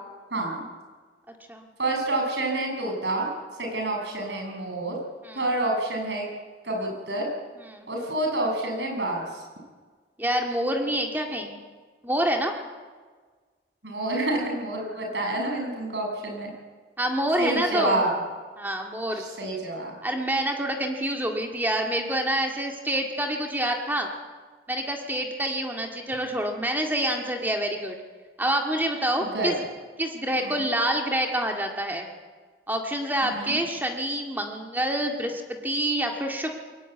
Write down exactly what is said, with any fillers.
हाँ अच्छा, first option है तोता, सेकंड ऑप्शन है मोर, थर्ड ऑप्शन है कबूतर और फोर्थ ऑप्शन है बाज। यार मोर नहीं है क्या कहीं? मोर है ना? मोर मोर बताया ना मैंने तुमको ऑप्शन में। हाँ मोर है ना, तो हाँ मोर सही जवाब। अरे मैं ना थोड़ा कंफ्यूज हो गई थी यार, मेरे को है ना ऐसे स्टेट का भी कुछ याद था, मैंने कहा स्टेट का ये होना चाहिए। चलो छोड़ो, मैंने सही आंसर दिया, वेरी गुड। अब आप मुझे बताओ किस किस ग्रह को लाल ग्रह कहा जाता है? ऑप्शंस है आपके शनि, मंगल, बृहस्पति या फिर शुक्र।